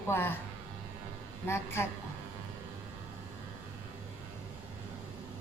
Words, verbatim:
กว่ามากคัก